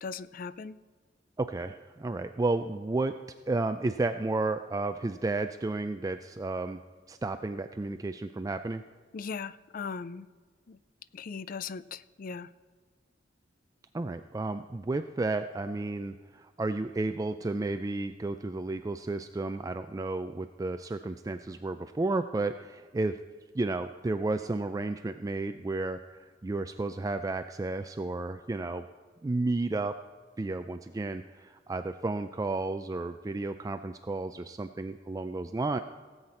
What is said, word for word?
doesn't happen. Okay. All right. Well, what um, is that more of his dad's doing that's um, stopping that communication from happening? Yeah, um, he doesn't, yeah. All right. Um, with that, I mean, are you able to maybe go through the legal system? I don't know what the circumstances were before, but if, you know, there was some arrangement made where you're supposed to have access or, you know, meet up via, once again, either phone calls or video conference calls or something along those lines